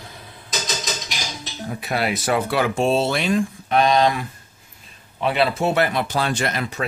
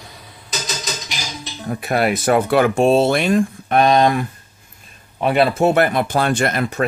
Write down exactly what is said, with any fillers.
Okay, so I've got a ball in. Um, I'm going to pull back my plunger and press